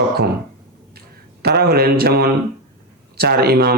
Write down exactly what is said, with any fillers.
সক্ষম। তারা হলেন যেমন চার ইমাম